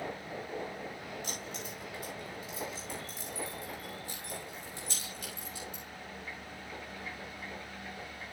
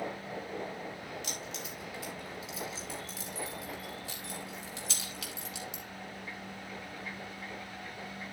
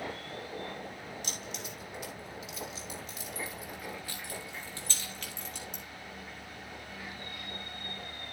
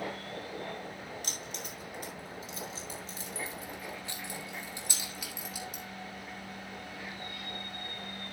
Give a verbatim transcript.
(no speech)